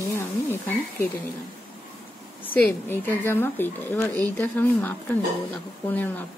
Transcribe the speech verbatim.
আমি এখানে কেটে নিলাম। সেম এইটার যা মাপ এইটা। এবার এইটার আমি মাপটা নেবো, দেখো কোণের মাপটা।